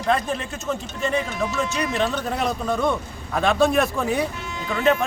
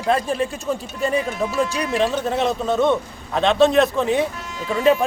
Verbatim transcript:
ప్యాసింజర్లు ఎక్కించుకొని తిప్పితేనే ఇక్కడ డబ్బులు వచ్చి మీరందరూ తినగలుగుతున్నారు. అది అర్థం చేసుకొని ఇక్కడ ఉండే